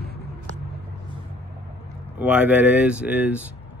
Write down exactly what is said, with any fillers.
Why that is, is